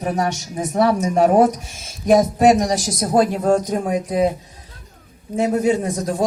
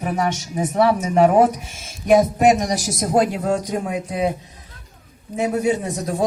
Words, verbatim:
про наш незламний народ. Я впевнена, що сьогодні ви отримаєте неймовірне задоволення.